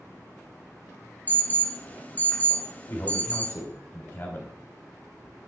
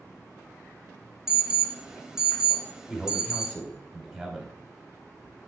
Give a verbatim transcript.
We hold a council in the cabin.